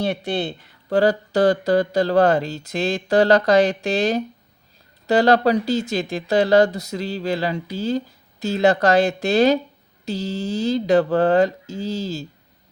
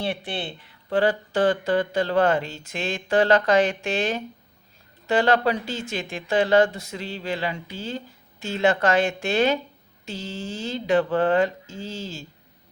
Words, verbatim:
येते. परत त त तलवारीचे, तला काय येते? तला पण टीच येते. तला दुसरी वेलांटी, तीला काय येते? T double E.